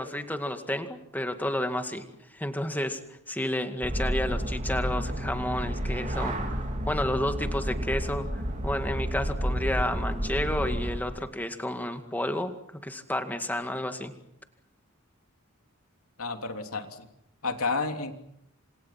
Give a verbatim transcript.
Los fritos no los tengo, pero todo lo demás sí. Entonces sí le, le echaría los chícharos, el jamón, el queso. Bueno, los dos tipos de queso. Bueno, en mi caso pondría manchego y el otro que es como en polvo. Creo que es parmesano, algo así. Ah, parmesano, sí. Acá en,